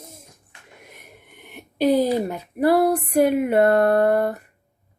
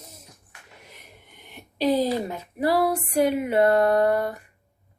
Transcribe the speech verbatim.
Et maintenant celle-là.